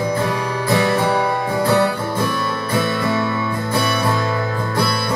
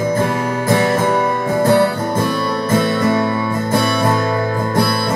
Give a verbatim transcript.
(no speech)